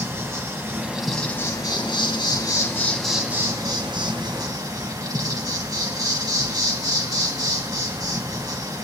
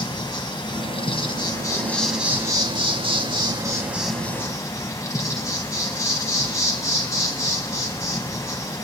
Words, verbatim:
(no speech)